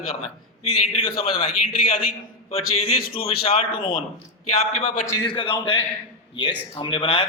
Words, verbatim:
करना है। Please entry को समझना। ये एंट्री क्या थी? Purchases to Vishal to Mohan. क्या आपके पास परचेजेस का अकाउंट है? यस yes, हमने बनाया